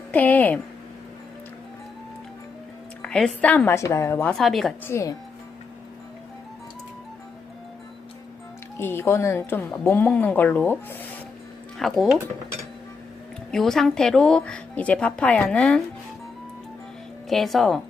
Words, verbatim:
끝에 알싸한 맛이 나요. 와사비 같이. 이거는 좀 못 먹는 걸로 하고, 이 상태로 이제 파파야는 이렇게 해서